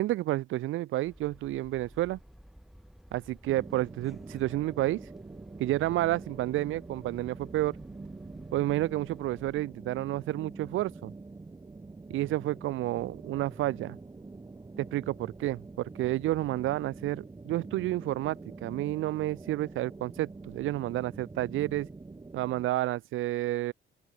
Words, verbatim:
Siento que por la situación de mi país, yo estudié en Venezuela, así que por la situación, situación de mi país, que ya era mala sin pandemia, con pandemia fue peor, pues me imagino que muchos profesores intentaron no hacer mucho esfuerzo. Y eso fue como una falla. Te explico por qué. Porque ellos nos mandaban a hacer, yo estudio informática, a mí no me sirve saber conceptos. Ellos nos mandaban a hacer talleres, nos mandaban a hacer